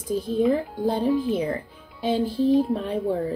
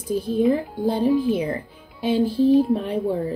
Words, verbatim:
to hear, let him hear, and heed my words.